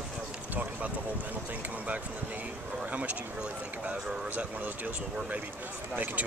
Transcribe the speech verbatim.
Talking about the whole mental thing coming back from the knee, or how much do you really think about it, or is that one of those deals where we're maybe making too